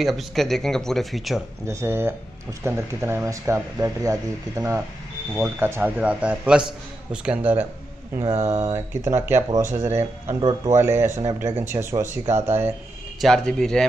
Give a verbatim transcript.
अब इसके देखेंगे पूरे फीचर, जैसे उसके अंदर कितना एम एच का बैटरी आती है, कितना वोल्ट का चार्जर आता है, प्लस उसके अंदर आ, कितना क्या प्रोसेसर है, एंड्रॉयड ट्वेल्व है, स्नैपड्रैगन छः सौ अस्सी का आता है, चार जी बी रैम